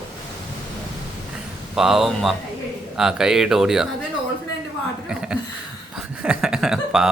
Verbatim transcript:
പാവമ്മ ആ കൈയിട്ട് ഓടിയോ പാവം